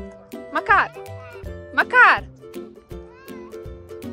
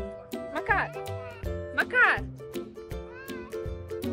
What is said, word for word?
Makar! Makar!